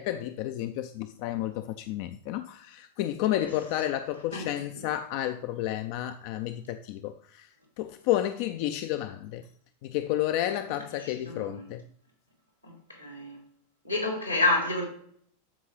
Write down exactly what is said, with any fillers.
di, per esempio, si distrae molto facilmente, no? Quindi come riportare la tua coscienza al problema eh, meditativo? P- poniti dieci domande. Di che colore è la tazza che hai di fronte? Ok, di, ok, ah, devo